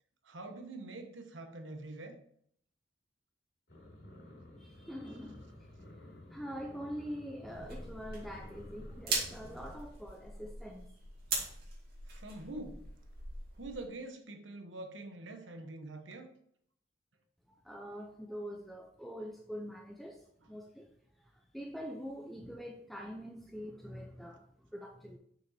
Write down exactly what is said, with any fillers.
How do we make this happen everywhere? Uh, if only uh, it were that easy. There's a lot of uh, resistance. From who? Who's against people working less and being happier? Uh, those uh, old school managers, mostly people who equate time and seat with uh, productivity.